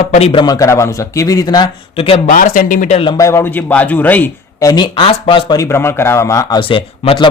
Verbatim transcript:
પરિભ્રમણ કરાવવાનું છે. કેવી રીતના? તો કે બાર સેન્ટીમીટર લંબાઈ વાળું જે બાજુ રહી એની આસપાસ પરિભ્રમણ કરાવવામાં આવશે. મતલબ